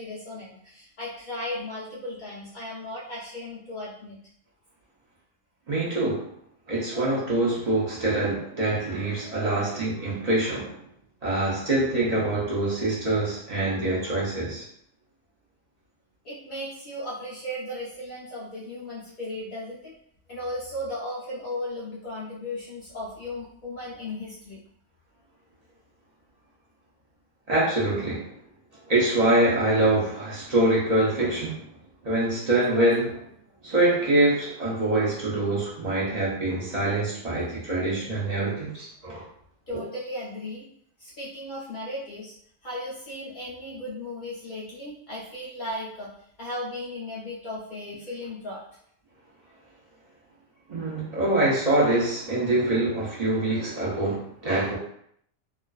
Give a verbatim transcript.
resonant. I cried multiple times. I am not ashamed to admit. Me too. It's one of those books that, uh, that leaves a lasting impression. Uh, still think about those sisters and their choices. It makes you appreciate the resilience of the human spirit, doesn't it? And also the often overlooked contributions of hum- women in history. Absolutely. It's why I love historical fiction. When it's done well, so it gives a voice to those who might have been silenced by the traditional narratives. Totally agree. Speaking of narratives, have you seen any good movies lately? I feel like uh, I have been in a bit of a film drought. Mm. Oh, I saw this indie film a few weeks ago that